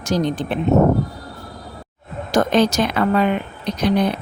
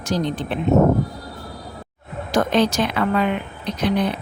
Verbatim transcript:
চিনি দিবেন। তো এই যে আমার এখানে